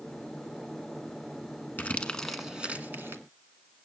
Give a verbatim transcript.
(no speech)